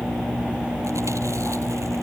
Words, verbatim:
(no speech)